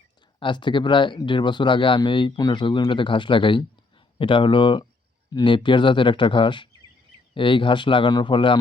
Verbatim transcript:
আজ থেকে প্রায় দেড় বছর আগে আমি এই পনেরোশো জমিটাতে ঘাস লাগাই। এটা হলো নেপিয়ার জাতের একটা ঘাস। এই ঘাস লাগানোর ফলে